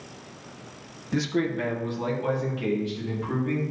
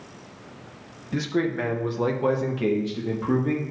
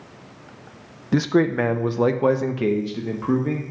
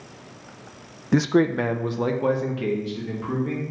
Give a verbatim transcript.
This great man was likewise engaged in improving